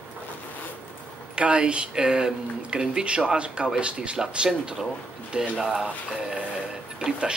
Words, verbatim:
Kai ehm, Greenvico ankaŭ estis la centro de la eh, brita